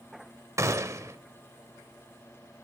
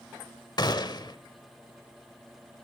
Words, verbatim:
(no speech)